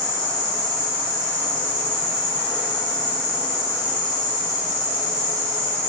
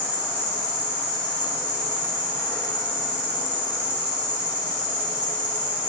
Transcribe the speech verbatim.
(no speech)